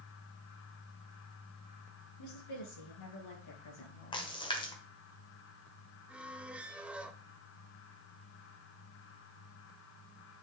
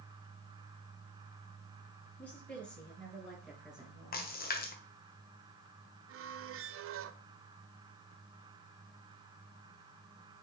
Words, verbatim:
Missus Biddisy have never liked their present home.